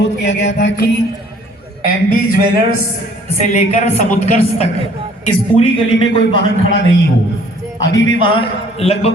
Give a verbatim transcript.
किया गया था कि एमबी ज्वेलर्स से लेकर समुद्रकर्ष तक इस पूरी गली में कोई वाहन खड़ा नहीं हो। अभी भी वहां लगभग